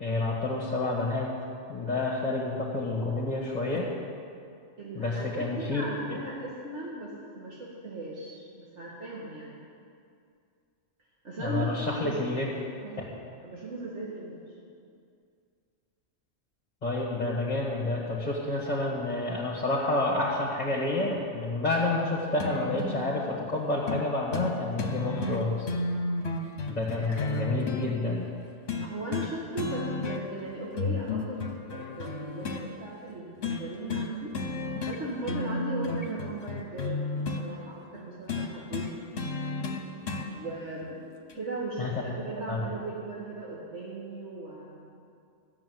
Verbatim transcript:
آه، العطار والسبع بنات ده خارج نطاق الكوميديا شوية. اللي بس كان حكيت لي في عنها اسما بس ما شفتهاش، بس عارفاهم يعني. بس انا أنا ممكن أرشح لك اشوفه اللي بالانجلش. طب اشوفه ازاي بالانجلش؟ طيب ده ده جامد ده. طب شفتي مثلا، آه، انا بصراحة احسن حاجة ليا من بعد ما شفتها ما بقتش عارف اتقبل حاجة بعدها، كان جيم اوف ثرونز. ده كان كان جميل جدا. هو انا شفته بس يعني اوكي، انا برضه ال- الليست بتاعت المفضلين عندي، بس المفضل عندي هو ذا فامباير دايريز بصراحة، اكتر مسلسل حبيته وكده، انا وشفت كان اجندة عمالة تكبر كده قدامي،